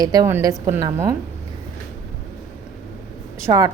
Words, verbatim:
అయితే వండేసుకున్నాము. షార్ట్